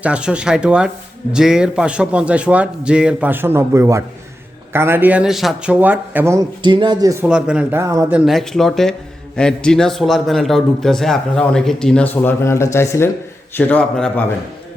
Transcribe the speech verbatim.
চারশো ষাট watt, J এর পাঁচশো পঞ্চাশ ওয়াট, জে এর পাঁচশো নব্বই ওয়াট, কানাডিয়ানের সাতশো ওয়াট এবং টিনা যে সোলার প্যানেলটা আমাদের নেক্সট লটে টিনা সোলার প্যানেলটাও ঢুকতেছে। আপনারা অনেকে টিনা সোলার প্যানেলটা চাইছিলেন, সেটাও আপনারা পাবেন।